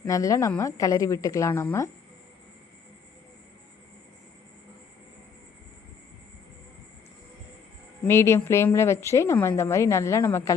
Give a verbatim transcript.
நல்லா நம்ம கிளறி விட்டுக்கலாம். நம்ம மீடியம் ஃப்ளேமில் வச்சு நம்ம இந்த மாதிரி நல்லா நம்ம